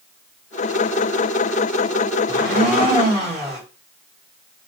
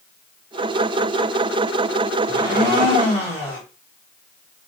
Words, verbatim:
(no speech)